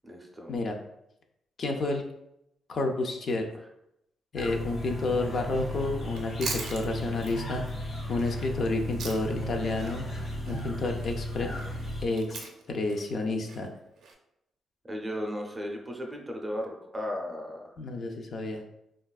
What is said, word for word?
Listo. Mira, ¿quién fue el Corbusier? Eh, un pintor barroco, un arquitecto racionalista, un escritor y pintor italiano, un pintor expre- expresionista. Eh, yo no sé, yo puse pintor de barro. Ah, No, yo sí sabía.